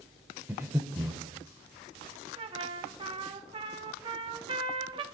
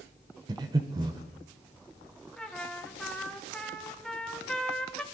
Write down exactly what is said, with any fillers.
(no speech)